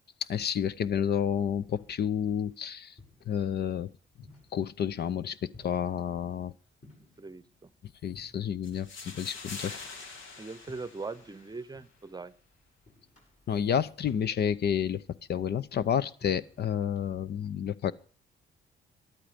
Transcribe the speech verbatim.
Eh sì, perché è venuto un po' più eh, corto, diciamo, rispetto a Previsto. previsto, sì, quindi ha fatto un po' di sconto. E gli altri tatuaggi invece, cos'hai? No, gli altri invece che li ho fatti da quell'altra parte, ehm, li ho, fa-